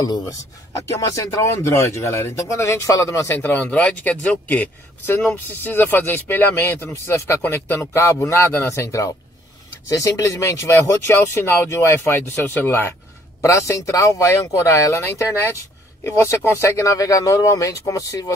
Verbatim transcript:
luvas. Aqui é uma central Android, galera. Então quando a gente fala de uma central Android, quer dizer o quê? Você não precisa fazer espelhamento, não precisa ficar conectando cabo, nada na central. Você simplesmente vai rotear o sinal de Wi-Fi do seu celular para a central, vai ancorar ela na internet e você consegue navegar normalmente como se você